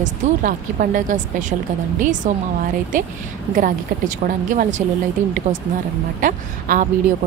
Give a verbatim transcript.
చేస్తూ రాఖీ పండుగ స్పెషల్ కదండి. సో మా వారైతే ఇంకా రాఖీ కట్టించుకోవడానికి వాళ్ళ చెల్లెళ్ళు అయితే ఇంటికి వస్తున్నారనమాట. ఆ వీడియో